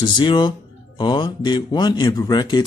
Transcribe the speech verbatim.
to zero, or the one in bracket